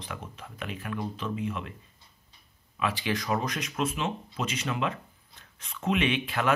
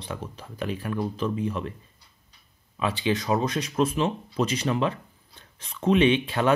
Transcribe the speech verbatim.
ব্যবস্থা করতে হবে। তাহলে এখানকার উত্তর বি হবে। আজকের সর্বশেষ প্রশ্ন পঁচিশ নম্বর, স্কুলে খেলা